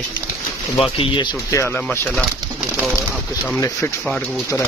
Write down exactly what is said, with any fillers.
तो बाकी ये सूरत हाल है माशाल्लाह। तो आपके सामने फिट फाट कबूतर है।